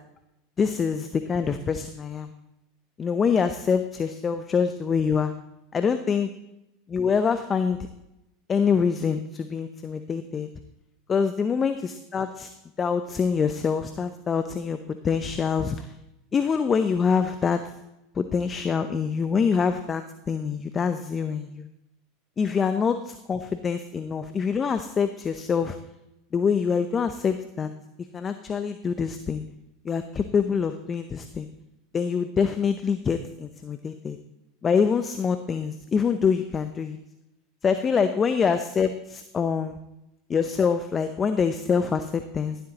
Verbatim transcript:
this is the kind of person I am. You know, when you accept yourself just the way you are, I don't think you will ever find any reason to be intimidated. Because the moment you start doubting yourself, start doubting your potentials, even when you have that potential in you, when you have that thing in you, that zero in you, if you are not confident enough, if you don't accept yourself the way you are, you don't accept that you can actually do this thing, you are capable of doing this thing, then you will definitely get intimidated by even small things, even though you can do it. So I feel like when you accept um yourself, like when there is self acceptance,